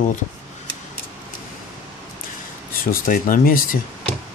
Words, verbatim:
Вот. Все стоит на месте.